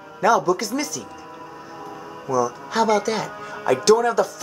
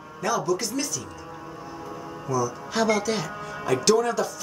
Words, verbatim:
Now a book is missing. Well, how about that? I don't have the